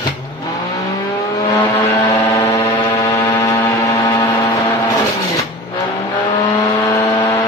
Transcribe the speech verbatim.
(no speech)